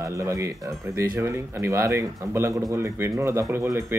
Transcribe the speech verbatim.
අල්ල වගේ ප්‍රදේශවලින් අනිවාර්යෙන් අම්බලන්ගොඩ කොල්ලෙක් වෙන්න ඕන, දකුණේ කොල්ලෙක්